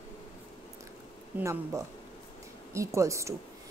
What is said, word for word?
number equals to